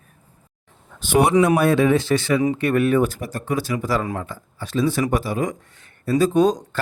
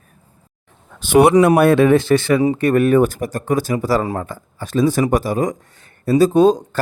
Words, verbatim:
సువర్ణమయ railway స్టేషన్కి వెళ్ళి వచ్చి ప్రతి ఒక్కరు చనిపోతారనమాట. అసలు ఎందుకు చనిపోతారు, ఎందుకు